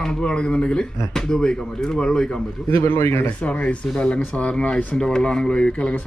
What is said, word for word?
തണുപ്പ് കളയുന്നുണ്ടെങ്കിൽ ഇത് ഉപയോഗിക്കാൻ പറ്റും. ഇത് വെള്ളം ഒഴിക്കാൻ പറ്റും. ഇത് വെള്ളം ഒഴിക്കാൻ ഐസാണ് ഐസ് അല്ലെങ്കിൽ സാധാരണ ഐസിന്റെ വെള്ളമാണെങ്കിൽ ഉപയോഗിക്കാം, അല്ലെങ്കിൽ